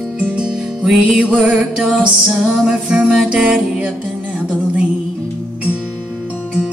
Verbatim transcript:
We worked all summer for my daddy up in Abilene.